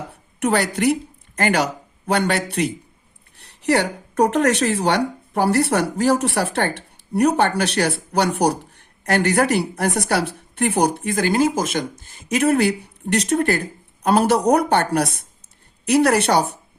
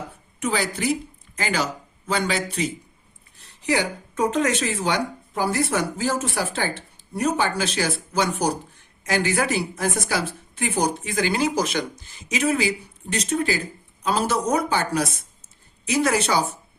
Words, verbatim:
two by three and uh, one by three. Here total ratio is one. From this one we have to subtract new partner shares one fourth and resulting answer comes three fourths is the remaining portion. It will be distributed among the old partners in the ratio of